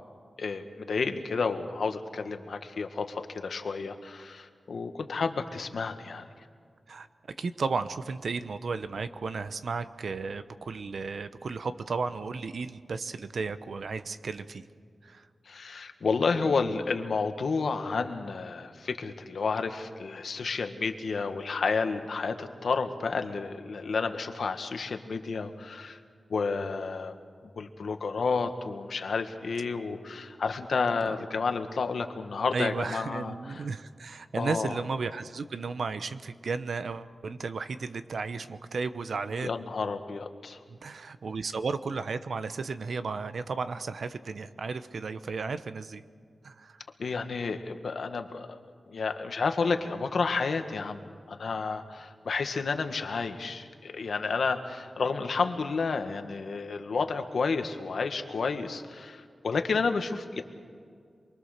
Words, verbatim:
آآ مضايقني كده وعاوز أتكلّم معاك فيه، أفضفض كده شوية، وكنت حابّك تسمعني يعني. أكيد طبعًا، شوف أنت إيه الموضوع اللي معاك وأنا هاسمعك بكل بكل حُب طبعًا، وقُل لي إيه ال بس اللي مضايقك وعايز تتكلّم فيه. والله هو ال الموضوع عن فكرة اللي هو عارف السوشيال ميديا والحياة ال حياة الطرف بقى ال اللي أنا باشوفها على السوشيال ميديا و والبلوجرات ومش عارف إيه، وعارف أنت الجماعة اللي بيطلعوا يقول لك والنهارده يا أيوه جماعة ال الناس اللي آه، هُم بيحسّسوك إن هُم عايشين في الجنة أو أنت الوحيد اللي أنت عايش مكتئب يا وزعلان، نهار أبيض! وبيصوّروا كل حياتهم على أساس إن هي ما إن هي طبعًا أحسن حياة في الدنيا، عارف كده أيوه، ف عارف الناس دي. يعني ب أنا ب يع مش عارف أقول لك إيه، أنا باكره حياتي يا عم، أنا باحس إن أنا مش عايش، يعني أنا رغم الحمد لله يعني الوضع كويس وعايش كويس، ولكن أنا باشوف